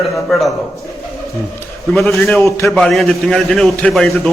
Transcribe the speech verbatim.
ਭੇੜਾ ਤੋਂ ਵੀ ਮਤਲਬ ਜਿਹਨੇ ਉੱਥੇ ਬਾਜ਼ੀਆਂ ਜਿੱਤੀਆਂ ਜਿਹਨੇ ਉੱਥੇ ਬਾਈ ਤੇ